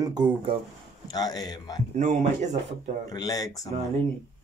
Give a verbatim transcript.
Go, go. Ah, eh, man. No, my ears are fucked up. Relax, man.